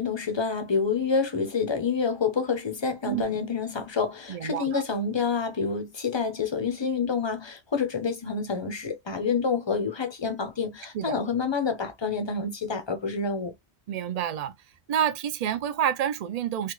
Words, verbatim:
运动时段啊，比如预约属于自己的音乐或播客时间，让锻炼变成享受。设定一明白。个小目标啊，比如期待解锁运新运动啊，或者准备喜欢的小零食，把运动和愉快体验绑定，是的，大脑会慢慢的把锻炼当成期待，而不是任务。明白了。那提前规划专属运动